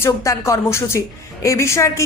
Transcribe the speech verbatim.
যোগদান কর্মসূচি। এই বিষয়ের কি